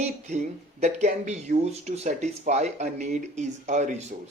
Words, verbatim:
Anything that can be used to satisfy a need is a resource.